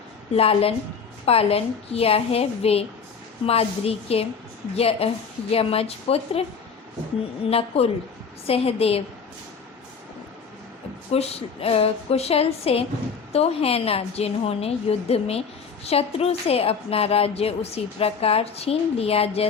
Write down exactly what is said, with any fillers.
लालन पालन किया है। वे माद्री के यमज पुत्र नकुल सहदेव कुश कुशल से तो है ना, जिन्होंने युद्ध में शत्रु से अपना राज्य उसी प्रकार छीन लिया जैसे